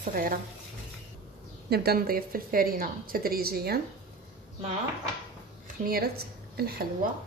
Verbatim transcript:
صغيرة. نبدأ نضيف في الفرينة تدريجيا مع خميرة الحلوى.